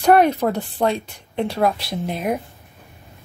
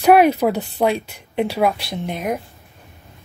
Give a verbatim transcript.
Sorry for the slight interruption there.